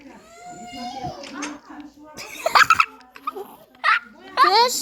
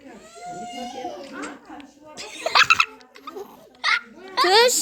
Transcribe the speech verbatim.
Kız.